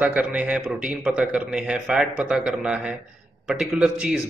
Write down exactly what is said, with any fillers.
पता करने हैं, प्रोटीन पता करने हैं, फैट पता करना है, पर्टिकुलर चीज